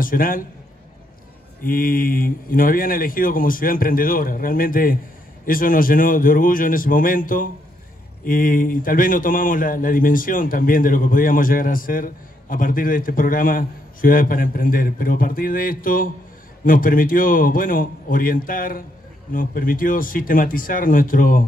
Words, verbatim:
nacional y, y nos habían elegido como ciudad emprendedora. Realmente eso nos llenó de orgullo en ese momento y, y tal vez no tomamos la, la dimensión también de lo que podíamos llegar a hacer a partir de este programa Ciudades para Emprender. Pero a partir de esto nos permitió, bueno, orientar, nos permitió sistematizar nuestro